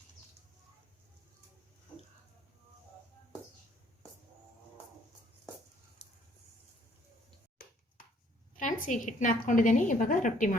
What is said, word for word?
Friends, ಈಗ ಹಿಟ್ಟು ನಾದ್ಕೊಂಡಿದ್ದೀನಿ. ಇವಾಗ ರೊಟ್ಟಿ